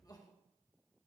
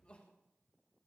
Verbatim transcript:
Oh.